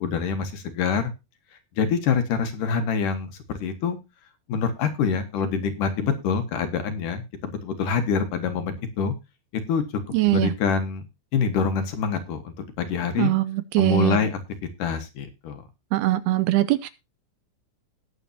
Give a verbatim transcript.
udaranya masih segar. Jadi cara-cara sederhana yang seperti itu, menurut aku ya, kalau dinikmati betul keadaannya, kita betul-betul hadir pada momen itu, itu cukup Iya iya. memberikan ini, dorongan semangat tuh untuk di pagi hari Oke. memulai aktivitas gitu. Heeh heeh. Berarti